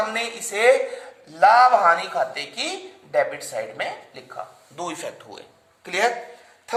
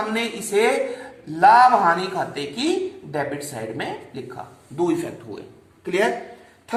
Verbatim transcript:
हमने इसे लाभ हानि खाते की डेबिट साइड में लिखा, दो इफेक्ट हुए। क्लियर।